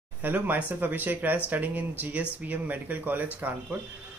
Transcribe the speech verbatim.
Hello, myself Abhishek Rai, studying in G S V M Medical College, Kanpur.